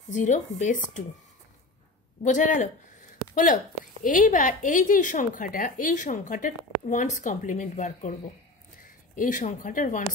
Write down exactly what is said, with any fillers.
Zero base two. বোঝা গেল? হলো। এইবার এই যে সংখ্যাটা, এই সংখ্যাটার ওয়ান্স কমপ্লিমেন্ট বার করব। এই সংখ্যাটার ওয়ান্স